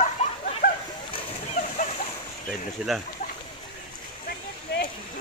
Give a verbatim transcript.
Kahit na sila.